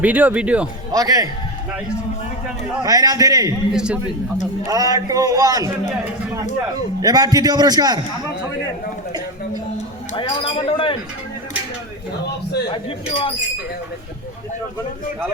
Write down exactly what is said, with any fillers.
video video ওকে final ধরে আর two one এবার তৃতীয় পুরস্কার ভাই আমার নাম দৌড়েন